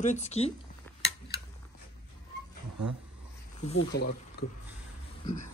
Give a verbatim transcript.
Турецкий. Ага. Футболка лак.